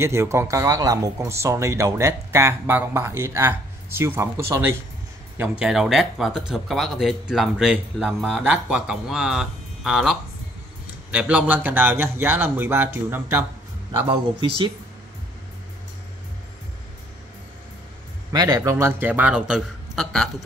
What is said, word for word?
Giới thiệu con các bác là một con Sony đầu đét K ba không ba i ét a siêu phẩm của Sony, dòng chài đầu đét và tích hợp các bác có thể làm rề, làm đát qua cổng Arox, đẹp long lanh cành đào nha. Giá là mười ba triệu năm trăm, đã bao gồm phí ship. Máy đẹp long lanh chạy ba đầu từ, tất cả